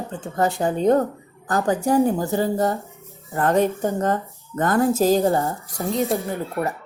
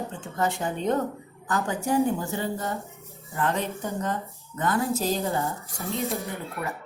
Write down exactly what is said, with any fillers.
ప్రతిభాశాలియో ఆ పద్యాన్ని మధురంగా రాగయుక్తంగా గానం చేయగల సంగీతజ్ఞులు కూడా.